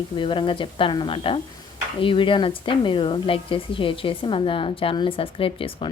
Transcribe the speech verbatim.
మీకు వివరంగా చెప్తానన్నమాట. ఈ వీడియో నచ్చితే మీరు లైక్ చేసి షేర్ చేసి మన ఛానల్ని సబ్స్క్రైబ్ చేసుకోండి.